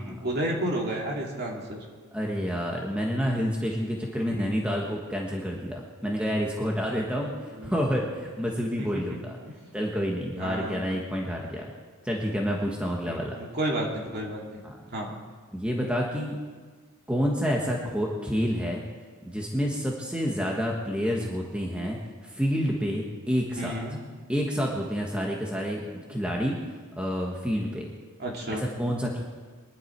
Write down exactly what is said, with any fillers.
उदयपुर होगा यार इसका आंसर। अरे यार, मैंने ना हिल स्टेशन के चक्कर में नैनीताल को कैंसिल कर दिया। मैंने कहा यार इसको हटा देता हूँ और मसूरी बोल लूँगा। चल कोई नहीं, हार गया ना, हाँ एक पॉइंट हार गया। चल ठीक है, मैं पूछता हूँ अगला वाला। कोई बात नहीं, कोई बात नहीं। हाँ, हाँ। ये बता कि कौन सा ऐसा खो- खेल है जिसमें सबसे ज़्यादा प्लेयर्स होते हैं फील्ड पे एक हम्म। साथ, एक साथ होते हैं सारे के सारे खिलाड़ी फील्ड पे। अच्छा। ऐसा कौन सा खेल?